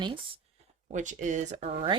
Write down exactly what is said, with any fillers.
which is right